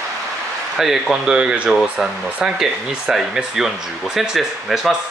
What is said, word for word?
はい、近藤営業さんのさんけい、にさいメス、よんじゅうごセンチです。お願いします。